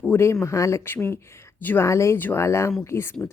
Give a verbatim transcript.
पूरे महालक्ष्मी ज्वाले ज्वालामुखी स्मृति